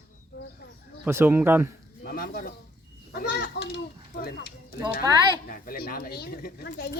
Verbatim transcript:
ผสมกันมามาก็เอามาเอาดูไปไปเล่นน้ำเลย